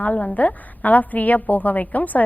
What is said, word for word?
நாள் வந்து நல்லா ஃப்ரீயாக போக வைக்கும். ஸோ